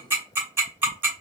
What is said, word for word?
(no speech)